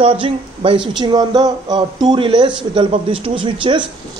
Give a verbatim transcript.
charging by switching on the uh, two relays with the help of these two switches.